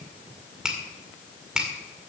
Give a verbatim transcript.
(no speech)